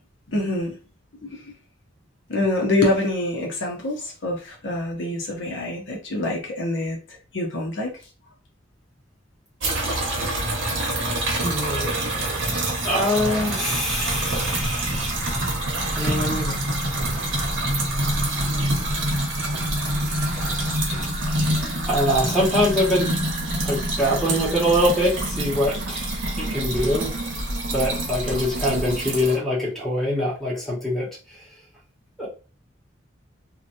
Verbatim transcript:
Hmm. Uh, do you have any examples of uh, the use of A I that you like and that you don't like? Um, I don't know. Sometimes I've been like dabbling with it a little bit to see what it can do, but like I've just kind of been treating it like a toy, not like something that